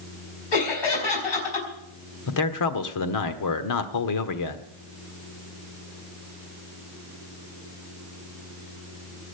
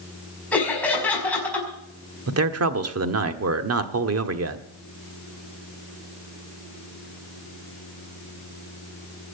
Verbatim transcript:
But their troubles for the night were not wholly over yet.